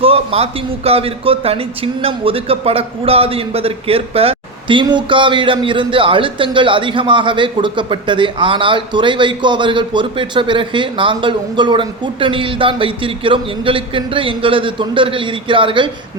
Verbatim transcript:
மதிமுகவிற்கோ தனி சின்னம் ஒதுக்கப்படக்கூடாது என்பதற்கேற்ப திமுகவிடம் இருந்து அழுத்தங்கள் அதிகமாகவே கொடுக்கப்பட்டது. ஆனால் துரை வைகோ அவர்கள் பொறுப்பேற்ற பிறகு நாங்கள் உங்களுடன் கூட்டணியில் தான் வைத்திருக்கிறோம், எங்களுக்கென்று எங்களது தொண்டர்கள் இருக்கிறார்கள்,